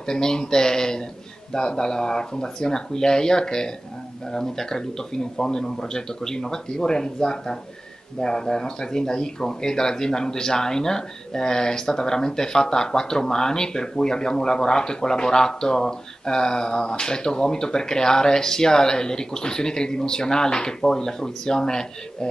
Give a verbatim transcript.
Da, dalla Fondazione Aquileia, che veramente ha creduto fino in fondo in un progetto così innovativo, realizzata da, dalla nostra azienda Icon e dall'azienda Nudesign. Eh, è stata veramente fatta a quattro mani, per cui abbiamo lavorato e collaborato eh, a stretto gomito per creare sia le ricostruzioni tridimensionali che poi la fruizione eh,